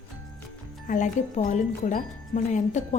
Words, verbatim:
అలాగే పాలను కూడా మనం ఎంత